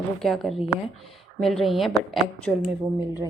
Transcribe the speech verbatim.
वो क्या कर रही है, मिल रही हैं, बट एक्चुअल में वो मिल रही